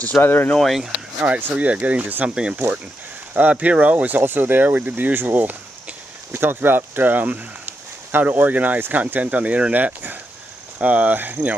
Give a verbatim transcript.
It's rather annoying. Alright, so yeah, getting to something important. Uh, Piero was also there. We did the usual, we talked about um, how to organize content on the internet. Uh, you know,